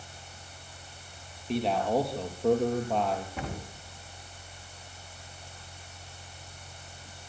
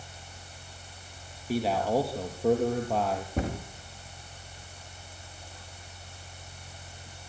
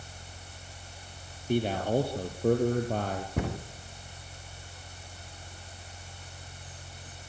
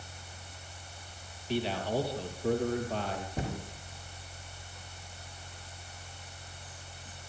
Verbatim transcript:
Be thou also further advised.